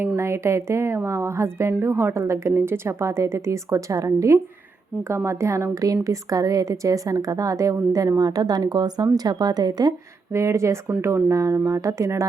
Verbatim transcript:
Night అయితే మా husband hotel దగ్గర నుంచి చపాతీ అయితే తీసుకొచ్చారండి. ఇంకా మధ్యాహ్నం గ్రీన్ పీస్ కర్రీ అయితే చేశాను కదా, అదే ఉంది అనమాట. దానికోసం చపాతీ అయితే వేడి చేసుకుంటూ ఉన్నాను అనమాట తినడానికి.